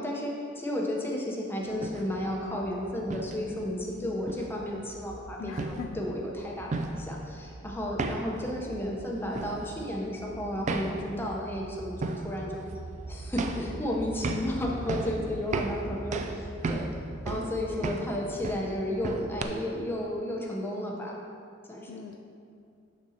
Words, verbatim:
但是其实我觉得这个事情还真的是蛮要靠缘分的，所以说你其实对我这方面的期望的话，并没有对我有太大的影响。然后，然后真的是缘分吧。到去年的时候，然后我就到了 A， 所以就突然就莫名其妙，我就就有了男朋友。对，然后所以说他的期待就是又哎又又又成功了吧，算是。